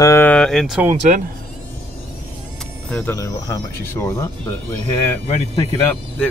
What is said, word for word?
Uh, in Taunton. I don't know what, how much you saw of that, but we're here ready to pick it up. It